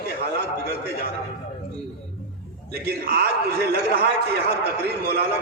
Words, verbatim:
के हालात बिगड़ते जा रहे हैं, लेकिन आज मुझे लग रहा है कि यहाँ तकरीर मौलाना